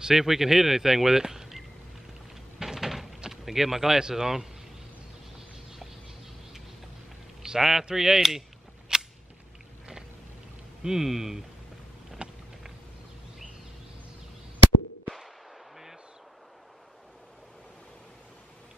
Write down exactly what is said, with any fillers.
See if we can hit anything with it. And get my glasses on. Size three eighty. Hmm.